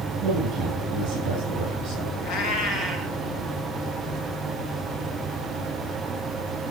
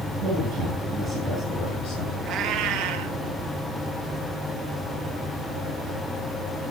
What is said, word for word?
Well, we can't, unless he does the work, so.